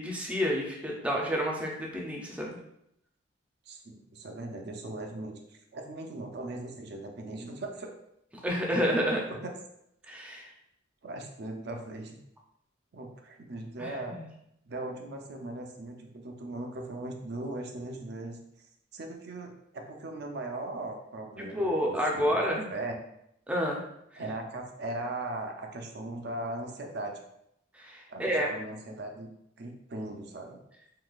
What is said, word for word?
vicia e fica, dá, gera uma certa dependência, sabe? Sim, isso é verdade. Eu sou levemente. Levemente não, talvez eu seja dependente do WhatsApp. Bastante, talvez. Da, da última semana, assim, eu, tipo, tô tomando café umas duas, três vezes. Sendo que eu- é porque o meu maior problema Tipo, assim, do agora. café Ah, era a, ca- era a questão da ansiedade. Tava, tipo, a minha é. ansiedade gritando, sabe?